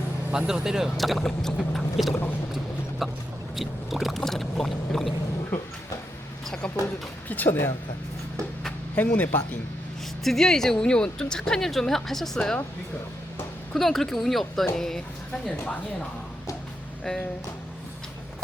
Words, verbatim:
만들어 때려요. 잠깐 보여줘. 피쳐내 한판. 행운의 빠띵. 드디어 이제 운이 좀 착한 일 좀 하셨어요? 그러니까요. 그동안 그렇게 운이 없더니. 착한 일 많이 해놔. 에.